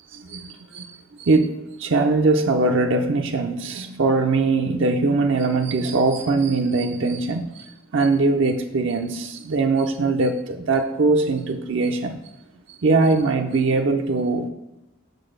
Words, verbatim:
It challenges our definitions. For me, the human element is often in the intention and lived experience, the emotional depth that goes into creation. A I might be able to